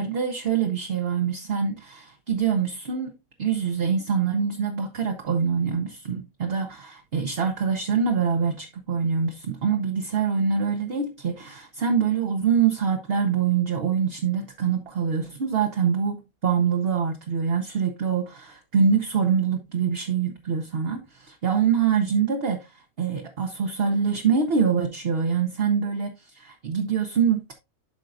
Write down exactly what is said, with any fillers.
de şöyle bir şey varmış. Sen gidiyormuşsun yüz yüze insanların yüzüne bakarak oyun oynuyormuşsun. Ya da e, işte arkadaşlarınla beraber çıkıp oynuyormuşsun. Ama bilgisayar oyunları öyle değil ki. Sen böyle uzun saatler boyunca oyun içinde tıkanıp kalıyorsun. Zaten bu bağımlılığı artırıyor. Yani sürekli o günlük sorumluluk gibi bir şey yüklüyor sana. Ya onun haricinde de e, asosyalleşmeye de yol açıyor. Yani sen böyle gidiyorsun